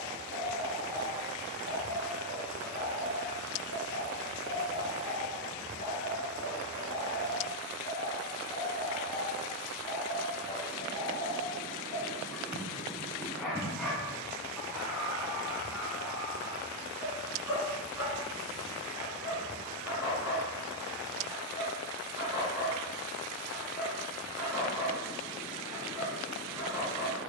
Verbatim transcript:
(no speech)